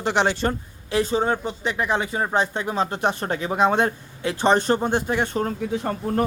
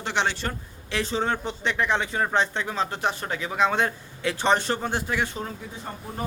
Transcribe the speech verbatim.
collection এই শোরুমের প্রত্যেকটা কালেকশনের প্রাইস থাকবে মাত্র চারশো টাকা এবং আমাদের এই ছয়শো পঞ্চাশ টাকার শোরুম কিন্তু সম্পূর্ণ